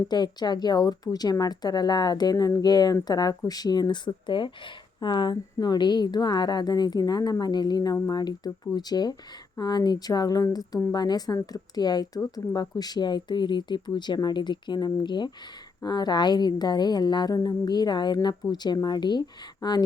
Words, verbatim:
ಅಂತ ಹೆಚ್ಚಾಗಿ ಅವ್ರು ಪೂಜೆ ಮಾಡ್ತಾರಲ್ಲ ಅದೇ ನನಗೆ ಒಂಥರ ಖುಷಿ ಅನ್ನಿಸುತ್ತೆ. ನೋಡಿ ಇದು ಆರಾಧನೆ ದಿನ ನಮ್ಮ ಮನೆಯಲ್ಲಿ ನಾವು ಮಾಡಿದ್ದು ಪೂಜೆ. ನಿಜವಾಗ್ಲೂ ಒಂದು ತುಂಬಾ ಸಂತೃಪ್ತಿ ಆಯಿತು, ತುಂಬ ಖುಷಿ ಆಯಿತು ಈ ರೀತಿ ಪೂಜೆ ಮಾಡಿದ್ದಕ್ಕೆ. ನಮಗೆ ರಾಯರಿದ್ದಾರೆ, ಎಲ್ಲರೂ ನಂಬಿ ರಾಯರನ್ನ ಪೂಜೆ ಮಾಡಿ